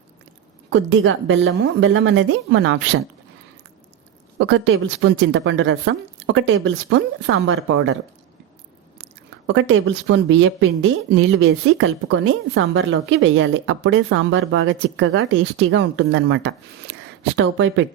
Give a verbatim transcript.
కొద్దిగా బెల్లము, బెల్లం అనేది మన ఆప్షన్. ఒక టేబుల్ స్పూన్ చింతపండు రసం, ఒక టేబుల్ స్పూన్ సాంబార్ పౌడర్, ఒక టేబుల్ స్పూన్ బియ్యం పిండి నీళ్లు వేసి కలుపుకొని సాంబార్లోకి వేయాలి. అప్పుడే సాంబార్ బాగా చిక్కగా టేస్టీగా ఉంటుందన్నమాట. స్టవ్ పై పెట్టి